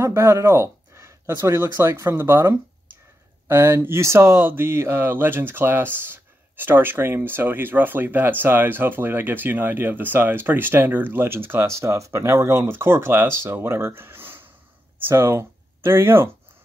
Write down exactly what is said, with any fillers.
Not bad at all. That's what he looks like from the bottom. And you saw the uh, Legends class Starscream, so he's roughly that size. Hopefully that gives you an idea of the size. Pretty standard Legends class stuff, but now we're going with Core class, so whatever. So there you go.